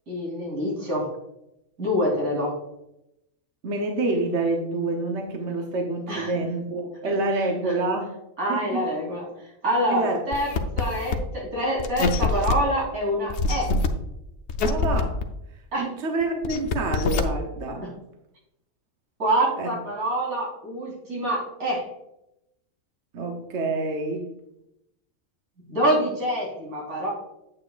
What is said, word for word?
l'indizio? Due te ne do. Me ne devi dare due, non è che me lo stai concedendo, è la regola. Ah, è la regola. Allora, terza, let- tre- terza parola è una E. Ma va, non ci avrei pensato, guarda. Quarta Eh, parola, ultima E. ok. Dodicesima parola.